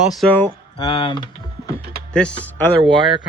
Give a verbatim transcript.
Also, um, this other wire